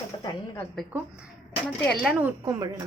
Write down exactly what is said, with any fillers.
ಸ್ವಲ್ಪ ತಣ್ಣಗಾಗಬೇಕು ಮತ್ತು ಎಲ್ಲನೂ ಹುರ್ಕೊಂಬಿಡೋಣ.